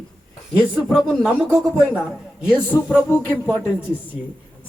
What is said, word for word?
యేసు ప్రభు నమ్ముకోకపోయినా యేసు ప్రభుకి ఇంపార్టెన్స్ ఇచ్చి